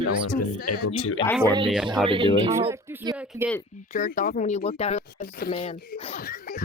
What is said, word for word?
No one's been able to inform me on how to do it. You get jerked off when you looked at it as a man.